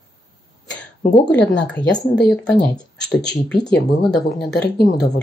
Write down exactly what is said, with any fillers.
Гоголь, однако, ясно дает понять, что чаепитие было довольно дорогим удовольствием.